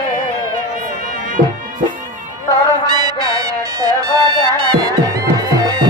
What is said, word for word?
তোর হয় জগত বাজার